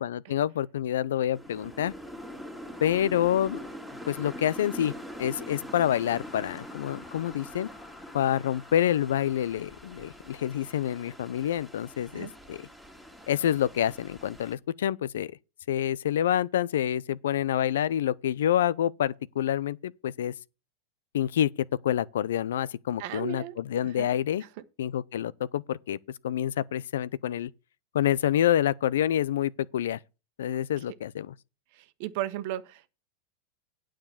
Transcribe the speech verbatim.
Cuando tenga oportunidad lo voy a preguntar, pero, pues, lo que hacen sí, es es para bailar, para, ¿cómo cómo dicen? Para romper el baile, le le le dicen en mi familia. Entonces, este, eso es lo que hacen. En cuanto lo escuchan, pues, se se se levantan, se se ponen a bailar, y lo que yo hago particularmente, pues, es fingir que toco el acordeón, ¿no? Así como que Ah, un mira. acordeón de Ajá. aire, finjo que lo toco porque, pues, comienza precisamente con el con el sonido del acordeón y es muy peculiar. Entonces, eso es lo que hacemos. Y, por ejemplo